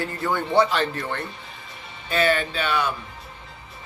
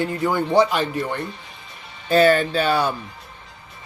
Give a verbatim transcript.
continue doing what I'm doing. And um,